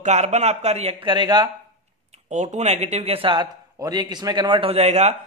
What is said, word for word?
carbon आपका react करेगा O two negative के साथ और ये किसमें कन्वर्ट हो जाएगा,